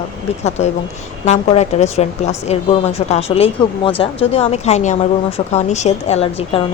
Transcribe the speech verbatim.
বিখ্যাত এবং নামকরা একটা রেস্টুরেন্ট, প্লাস এর গরু মাংসটা আসলেই খুব মজা। যদিও আমি খাইনি, আমার গরু মাংস খাওয়া নিষেধ অ্যালার্জির কারণে।